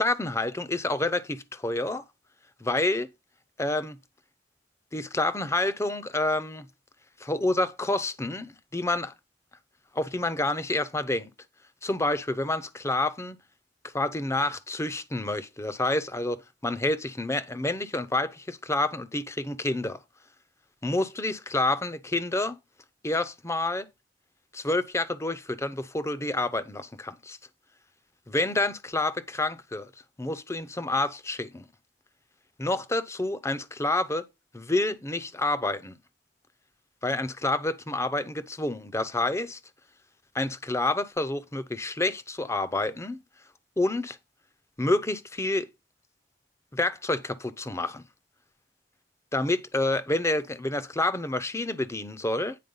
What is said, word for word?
Sklavenhaltung ist auch relativ teuer, weil ähm, die Sklavenhaltung ähm, verursacht Kosten, die man, auf die man gar nicht erstmal denkt. Zum Beispiel, wenn man Sklaven quasi nachzüchten möchte. Das heißt also, man hält sich ein männliche und weibliche Sklaven und die kriegen Kinder. Musst du die Sklavenkinder erstmal zwölf Jahre durchfüttern, bevor du die arbeiten lassen kannst. Wenn dein Sklave krank wird, musst du ihn zum Arzt schicken. Noch dazu, ein Sklave will nicht arbeiten, weil ein Sklave wird zum Arbeiten gezwungen. Das heißt, ein Sklave versucht möglichst schlecht zu arbeiten und möglichst viel Werkzeug kaputt zu machen. Damit, äh, wenn, der, wenn der Sklave eine Maschine bedienen soll,